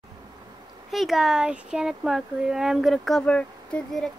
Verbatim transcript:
Hey guys, Janet Marco here. I'm gonna cover two direct